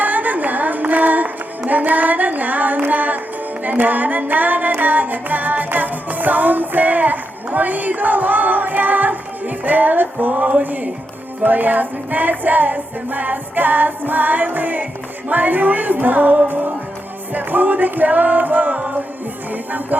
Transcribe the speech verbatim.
Сонце в моїх долонях і в телефоні твоя сміхнеться смс-ка, смайлик, малюю знову, все буде кльово, і світ навколо.